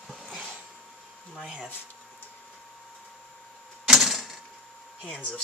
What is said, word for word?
I have hands of